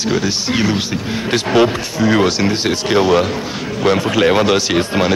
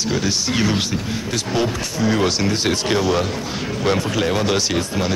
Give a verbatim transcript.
Das ist irr lustig. Das poppt viel was in die Seskia war. War einfach leibend als jetzt.